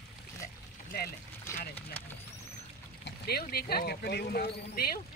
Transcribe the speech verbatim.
ले ले ले अरे ले देव देखा देव देव